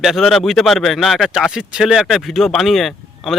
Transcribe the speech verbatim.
ব্যবসাদাররা বুঝতে পারবে না, একটা চাষির ছেলে একটা ভিডিও বানিয়ে আমাদের